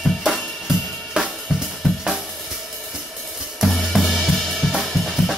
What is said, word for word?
(no speech)